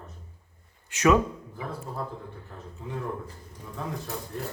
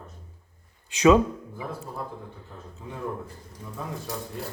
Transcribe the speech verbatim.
Що? Зараз багато де так кажуть, ну не робить. На даний час є.